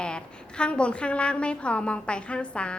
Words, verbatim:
ข้างบนข้างล่างไม่พอมองไปข้างซ้าย